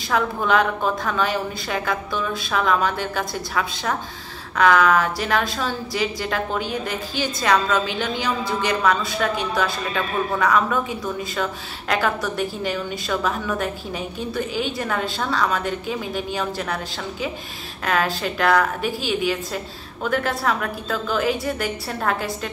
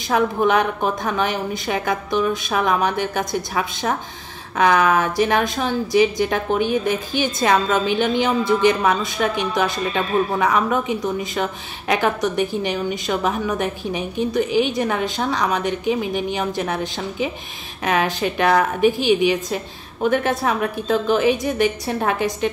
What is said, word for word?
সাল ভোলার কথা নয়, উনিশশো একাত্তর সাল আমাদের কাছে ঝাপসা। জেনারেশন জেড যেটা করিয়ে দেখিয়েছে, আমরা মিলেনিয়াম যুগের মানুষরা কিন্তু আসলে এটা ভুলবো না। আমরাও কিন্তু উনিশশো একাত্তর দেখি নাই, উনিশশো বাহান্ন দেখি নাই, কিন্তু এই জেনারেশন আমাদেরকে, মিলেনিয়াম জেনারেশনকে সেটা দেখিয়ে দিয়েছে। ওদের কাছে আমরা কৃতজ্ঞ। এই যে দেখছেন ঢাকা স্টেট